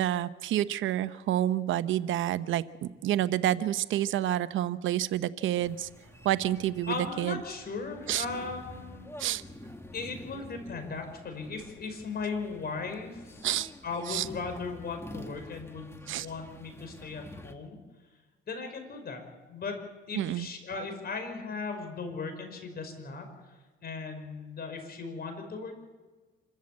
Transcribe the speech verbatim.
a future homebody dad, like, you know, the dad who stays a lot at home, plays with the kids, watching T V with the I'm not kids. sure. Uh, well, it, it will depend actually. If if my wife uh, would rather want to work and would want me to stay at home, then I can do that. But if Mm-mm. sh uh, if I have the work and she does not, and uh, if she wanted to work,